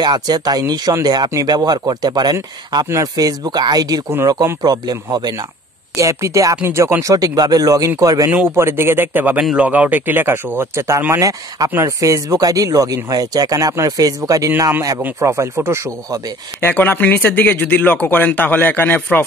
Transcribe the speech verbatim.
আছে তাই নিঃসন্দেহে আপনি ব্যবহার করতে পারেন, আপনার ফেসবুক আইডির কোনো রকম প্রবলেম হবে না। অ্যাপটিতে আপনি যখন সঠিকভাবে লগ ইন করবেন উপরের দিকে দেখতে পাবেন লগ আউট একটি লেখা শো হচ্ছে, তার মানে আপনার ফেসবুক আইডি লগ ইন হয়েছে। এখানে আপনার ফেসবুক আইডির নাম এবং প্রোফাইল ফটো শো হবে। এখন আপনি নিচের দিকে যদি লক্ষ্য করেন তাহলে এখানে